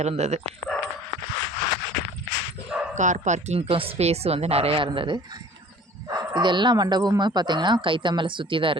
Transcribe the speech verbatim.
இருந்தது. Car பார்க்கிங்க்கும் space வந்து நிறையா இருந்தது. இது எல்லா மண்டபமுமே பார்த்திங்கன்னா கைத்தா மேலே சுற்றி தான் இருக்குது.